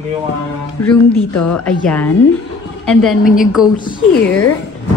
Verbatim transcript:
room dito, ayan. And then when you go here,